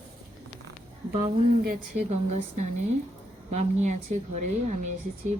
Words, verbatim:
বাউন গেছে গঙ্গা স্নানে, মামনি আছে ঘরে, আমি এসেছি